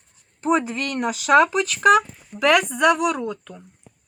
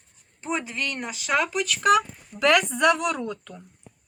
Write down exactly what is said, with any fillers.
подвійна шапочка без завороту.